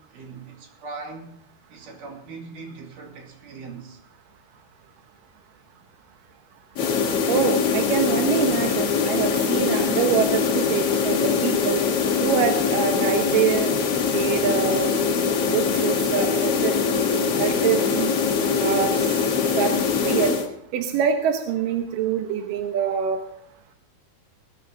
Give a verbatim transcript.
in its prime is a completely different experience. Oh, I can only imagine. I have seen underwater footage from the people who have uh, died there, made uh, looks with uh, it is uh, such real. It's like a swimming through living uh,